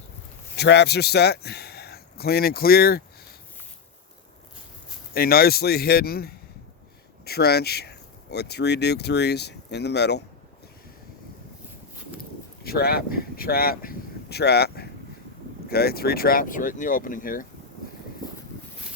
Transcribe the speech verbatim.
Traps are set, clean and clear. A nicely hidden trench with three Duke threes in the middle. Trap, trap, trap. Okay, three traps right in the opening here.